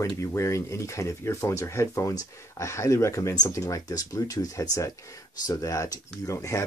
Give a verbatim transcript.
going to be wearing any kind of earphones or headphones, I highly recommend something like this Bluetooth headset so that you don't have